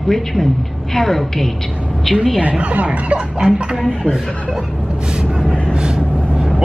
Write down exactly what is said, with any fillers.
Richmond, Harrogate, Juniata Park, and Frankfurt.